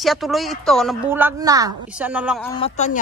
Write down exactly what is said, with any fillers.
Siya tuloy ito, nabulag na. Isa na lang ang mata niya.